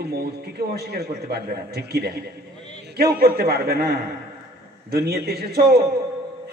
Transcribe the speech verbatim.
মৌতকে কেউ অস্বীকার করতে পারবে না, ঠিক কি রে? কেউ করতে পারবে না। দুনিয়াতে এসেছো